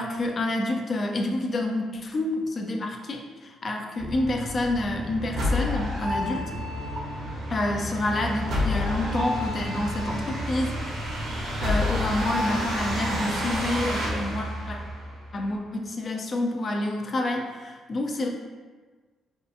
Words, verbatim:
qu'un adulte, heu et du coup qui doivent tout se démarquer, alors qu'une personne, heu, une personne, un adulte, heu, sera là depuis, heu, longtemps, peut-être dans cette entreprise, heu, aura moins la même manière de sauver, heu, moins la motivation pour aller au travail. Donc c'est